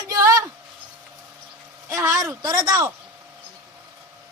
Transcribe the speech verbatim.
જો એ હારું તરત આવો.